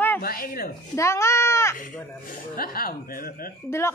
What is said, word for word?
Baik lho. Dah enggak. Delok